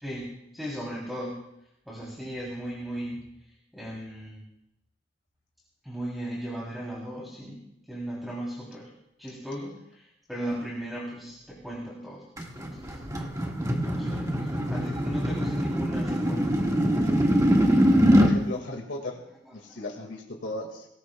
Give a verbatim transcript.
Sí, sí, sobre todo. O sea, sí, es muy, muy, em, muy eh, llevadera la dos y tiene una trama súper chistosa. Pero la primera, pues, te cuenta todo. Entonces, no sé. ¿A ti no te gusta ninguna secuela? Por ejemplo, Harry Potter, no sé si las has visto todas.